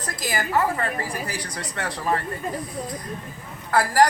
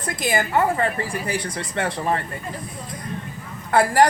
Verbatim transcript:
Once again, all of our presentations are special, aren't they? Another